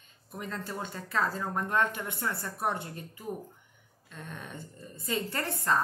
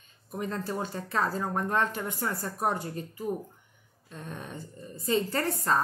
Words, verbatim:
come tante volte accade, no? Quando l'altra persona si accorge che tu eh, sei interessato,